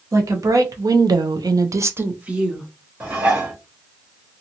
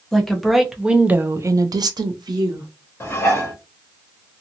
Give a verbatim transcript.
like a bright window in a distant view.